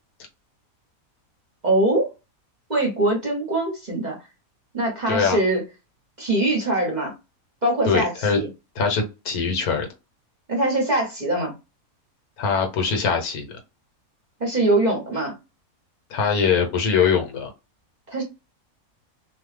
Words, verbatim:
哦，为国争光型的，那他对啊，是体育圈儿的吗？包括对，他是下棋，他是体育圈儿的，那他是下棋的吗？他不是下棋的，他是游泳的吗？他也不是游泳的，他